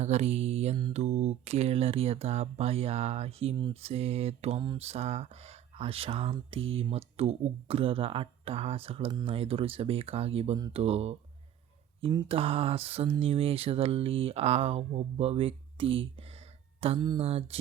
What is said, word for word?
ನಗರಿ ಎಂದು ಕೇಳರಿಯದ ಭಯ, ಹಿಂಸೆ, ಧ್ವಂಸ, ಅಶಾಂತಿ ಮತ್ತು ಉಗ್ರರ ಅಟ್ಟಹಾಸಗಳನ್ನು ಎದುರಿಸಬೇಕಾಗಿ ಬಂತು. ಇಂತಹ ಸನ್ನಿವೇಶದಲ್ಲಿ ಆ ಒಬ್ಬ ವ್ಯಕ್ತಿ ತನ್ನ